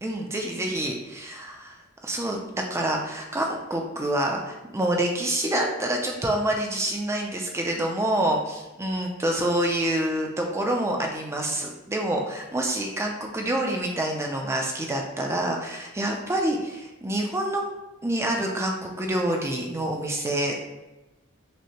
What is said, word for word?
うん、ぜひぜひ。そう、だから、韓国は、もう歴史だったらちょっとあまり自信ないんですけれども、うんと、そういうところもあります。でも、もし韓国料理みたいなのが好きだったら、やっぱり日本のにある韓国料理のお店